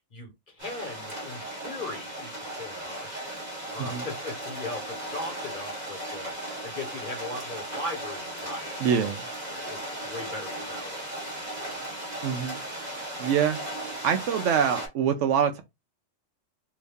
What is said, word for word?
You can, in theory, eat the corn husk, um, Mhm. you know, if it's soft enough, but, uh, I guess you'd have a lot more fiber in your diet, so Yeah. it's way better without it. Mhm. Yeah. I feel that with a lot of t